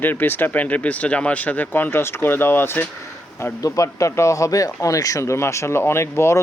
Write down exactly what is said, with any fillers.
প্যান্টের পিসটা প্যান্টের পিসটা জামার সাথে কন্ট্রাস্ট করে দেওয়া আছে আর দোপাট্টাটাও হবে অনেক সুন্দর মাশাআল্লাহ অনেক বড়